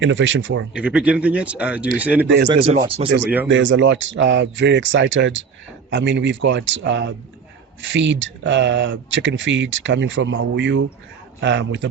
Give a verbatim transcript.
Innovation Forum. Have you picked anything yet? Uh, do you see any there's, there's a lot. There's, yeah. there's a lot. Uh, very excited. I mean, we've got uh, feed, uh, chicken feed coming from Mawuyu um, with a